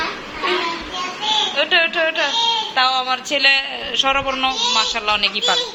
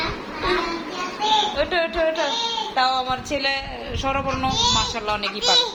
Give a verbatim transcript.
ওঠো ওঠো ওঠো। তাও আমার ছেলে স্বরবর্ণ মাশাআল্লাহ অনেকই পারে।